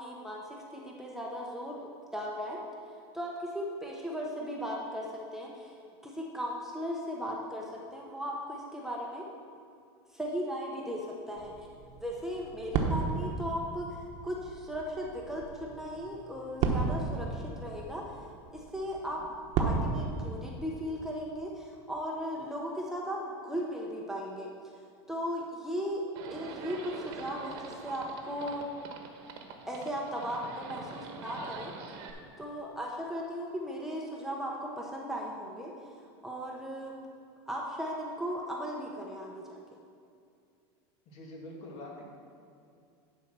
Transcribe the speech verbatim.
आपकी मानसिक स्थिति पे ज़्यादा जोर डाल रहा है तो आप किसी पेशेवर से भी बात कर सकते हैं, किसी काउंसलर से बात कर सकते हैं, वो आपको इसके बारे में सही राय भी दे सकता है। वैसे मेरी मानिए तो आप कुछ सुरक्षित विकल्प चुनना ही ज़्यादा सुरक्षित रहेगा। इससे आप पार्टी में इंक्लूडेड भी फील करेंगे और लोगों के साथ आप घुल मिल भी पाएंगे। तो ये ये कुछ सुझाव है जिससे आपको ऐसे आप दबाव में महसूस ना करें। तो आशा करती हूँ कि मेरे सुझाव आपको पसंद आए होंगे और आप शायद इनको अमल भी करें आगे जाके। जी जी बिल्कुल वाकई।